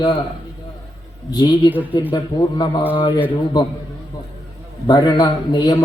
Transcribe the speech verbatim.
ജീവിതത്തിൻ്റെ പൂർണ്ണമായ രൂപം ഭരണ നിയമ